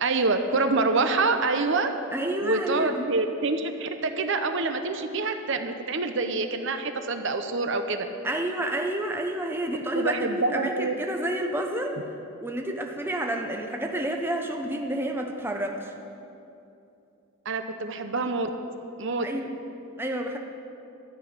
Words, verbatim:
أيوه، كرة بمروحة، أيوه، أيوه هي وتقعد دي. تمشي في حتة كده، أول لمّا تمشي فيها ت بتتعمل زي كأنها حيطة سد أو سور أو كده. أيوه، أيوه، أيوه هي دي، بتقعدي بقى تحطي في باحبها أماكن كده زي الpuzzle، وإن أنتِ تقفّلي على ال الحاجات اللي هي فيها شوك دي إن هي ما تتحركش. أنا كنت باحبها موت، موت. أيوه، أيوه باح